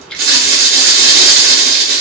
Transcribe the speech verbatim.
(no speech)